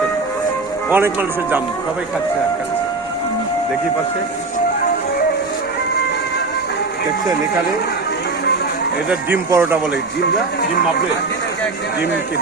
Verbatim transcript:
অনেক মানুষের জাম, সবাই খাচ্ছে খাচ্ছে। দেখি পাশে দেখছেন এখানে এটা ডিম পরোটা বলে, ডিম ডিম ভাবলে ডিম